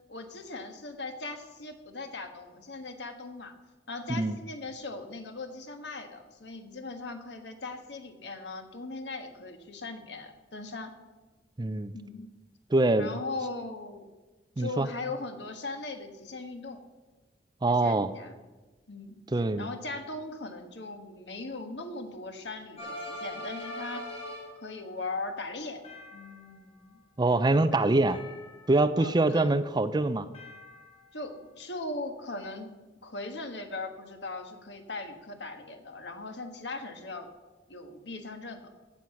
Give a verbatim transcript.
我之前是在嘉西，不在嘉东，我现在在嘉东嘛。然后嘉西那边是有那个落基山脉的，所以基本上可以在嘉西里面呢，冬天家也可以去山里面登山。嗯，对。然后就还有很多山类的极限运动。哦。嗯。对。然后嘉东可能就没有那么多山里的极限，但是它可以玩打猎。哦，还能打猎，不要不需要专门考证吗？就就可能魁省这边不知道是可以带旅客打猎的，然后像其他省是要有猎枪证的。